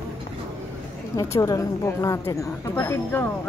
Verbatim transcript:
Natsura ng buhok natin. Oh, kapatid ko.